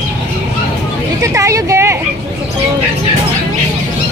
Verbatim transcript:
Dito tayo, ge.